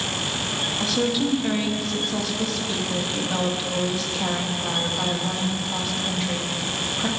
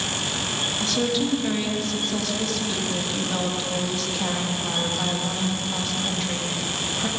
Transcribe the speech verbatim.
A certain very successful speaker developed voice carrying fire by running across country,